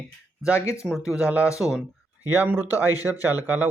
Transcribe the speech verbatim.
जागीच मृत्यू झाला असून या मृत आयशर चालकाला